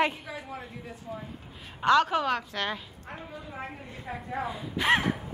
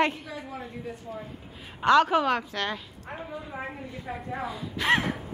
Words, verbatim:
If you guys want to do this one. I'll come up there. I don't know that I'm going to get back down.